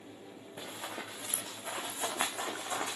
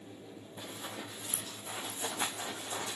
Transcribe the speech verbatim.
(no speech)